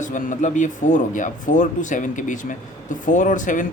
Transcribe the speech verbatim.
Plus one मतलब ये four हो गया। अब फोर टू सेवन के बीच में, तो फोर और सेवन